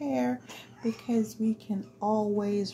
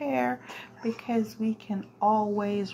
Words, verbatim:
hair because we can always